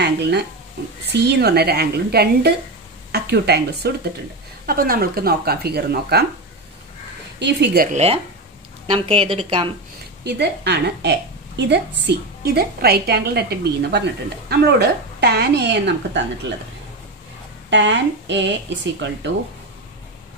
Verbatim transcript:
ആംഗിളിന് C എന്ന് പറഞ്ഞൊരു ആംഗിളും രണ്ട് അക്യൂട്ട് ആംഗിൾസും എടുത്തിട്ടുണ്ട്. അപ്പൊ നമ്മൾക്ക് നോക്കാം, ഫിഗർ നോക്കാം. ഈ ഫിഗറിൽ നമുക്ക് ഏതെടുക്കാം? ഇത് ആണ് എ, ഇത് സി, ഇത് റൈറ്റ് ആംഗിൾ അറ്റ് ബി എന്ന് പറഞ്ഞിട്ടുണ്ട്. നമ്മളോട് ടാൻ എ എന്ന് നമുക്ക് തന്നിട്ടുള്ളത്. Tan A is equal to